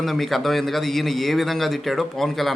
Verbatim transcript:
మీకు అర్థమైంది కదా ఈయన ఏ విధంగా తిట్టాడో పవన్ కళ్యాణ్